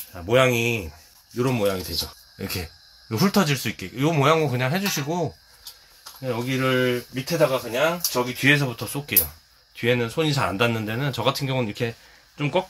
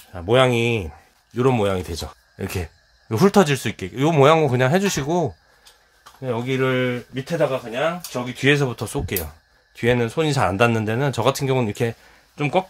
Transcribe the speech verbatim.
모양이 이런 모양이 되죠. 이렇게 훑어질 수 있게 이 모양으로 그냥 해주시고, 그냥 여기를 밑에다가 그냥 저기 뒤에서부터 쏠게요. 뒤에는 손이 잘 안 닿는 데는 저 같은 경우는 이렇게 좀 꺾,